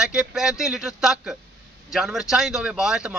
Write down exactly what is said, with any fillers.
कि पैंती लीटर तक जानवर चाहिए होवे बाद